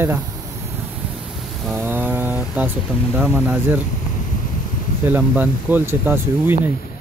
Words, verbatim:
تاسو ته دا مناظر فلم باندې کول چې تاسو وینئ